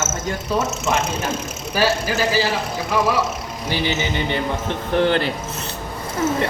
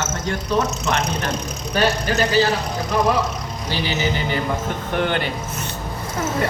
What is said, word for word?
พเยอะโต๊ดบานนี่นะแต่เดี๋ยวจะขยันกับเขาว่านี่นี่นี่นี่มาคือคือนี่